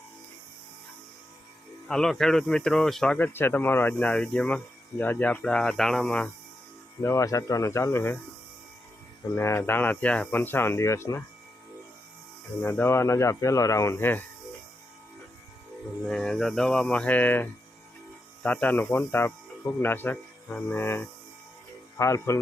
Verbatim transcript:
હાલો ખેડૂત મિત્રો, સ્વાગત છે તમારું આજના વિડીયોમાં। આજે આપણે આ ધાણામાં દવા છાંટવાનું ચાલુ છે અને ધાણા થયા પંચાવન દિવસના અને દવાનો જ આ પહેલો રાઉન્ડ છે અને જો દવામાં છે ટાટાનું કોન્ટાપ ફૂગનાશક અને ફાલ ફૂલ